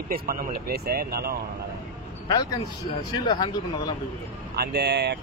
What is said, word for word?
Replace பண்ண முடியல பிளேஸை, இருந்தாலும் நல்லா தான். ஃபால்கன்ஸ் ஷீல்டை ஹேண்டில் பண்ணதெல்லாம் எப்படி இருக்குது? அந்த